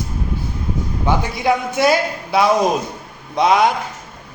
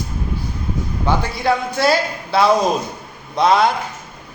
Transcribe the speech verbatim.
ভাতে কি রাঁধছে? ডাউল, ভাত